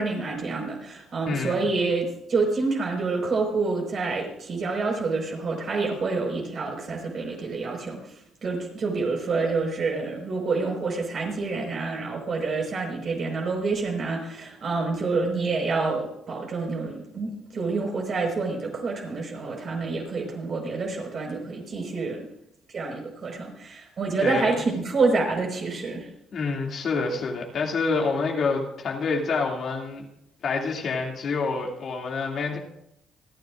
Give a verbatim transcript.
啊这样的，嗯，嗯所以就经常就是客户在提交要求的时候，他也会有一条 accessibility 的要求。就就比如说，就是如果用户是残疾人啊，然后或者像你这边的 low vision 啊，嗯，就你也要保证就就用户在做你的课程的时候，他们也可以通过别的手段就可以继续这样一个课程。我觉得还挺复杂的，其实。嗯，是的，是的。但是我们那个团队在我们来之前，只有我们的 mentor。